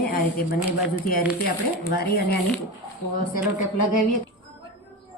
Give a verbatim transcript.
આ રીતે બંને બાજુથી આ રીતે આપણે વારી અને આની સેલો ટેપ લગાવીએ।